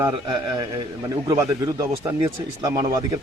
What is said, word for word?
আর মানে উগ্রবাদের বিরুদ্ধে অবস্থান নিয়েছে, ইসলাম মানবাধিকার